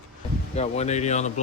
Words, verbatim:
Got one eighty on the block.